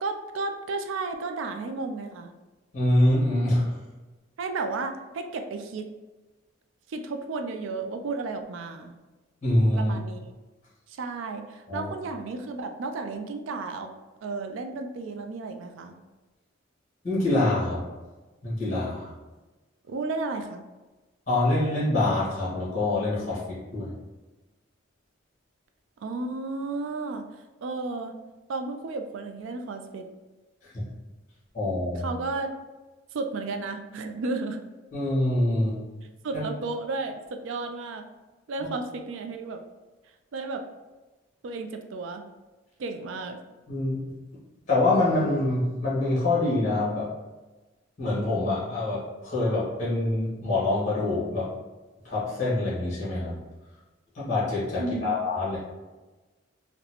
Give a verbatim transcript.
ก็ก็ก็ใช่ก็ด่าให้งงไงคะอืมอืมให้แบบว่าให้เก็บไปคิดคิดทบทวนเยอะๆว่าพูดอะไรออกมาอืประมาณนี้มใช่อ๋อแล้วคุณอย่างนี้คือแบบนอกจากเลี้ยงกิ้งก่าเอาเออเล่นดนตรีแล้วมีอะไรอีกไหมคะเล่นกีฬาครับเล่นกีฬาอู้เล่นอะไรคะอ๋อเล่นเล่นบาสครับแล้วก็เล่นคอร์ดฟิตด้วยอ๋อเออตอนเพิ่งคุยกับคนหนึ่งที่เล่นคอร์สฟิตอ๋อเขาก็สุดเหมือนกันนะ อืมสุดแล้วโก๊ะด้วยสุดยอดมากเล่นคอร์สฟิตเนี่ยให้แบบได้แบบตัวเองเจ็บตัวเก่งมากอืมแต่ว่ามันมันมันมีข้อดีนะครับแบบเหมือนผมอะเอาแบบเคยแบบเป็นหมอนรองกระดูกแบบทับเส้นอะไรอย่างงี้ใช่ไหมครับถ้าบาดเจ็บจากกีฬาอืมบาสเลย